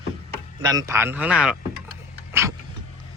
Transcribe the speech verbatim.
ดันผ่านข้างหน้า